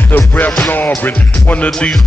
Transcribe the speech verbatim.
the rap Lauren. One of these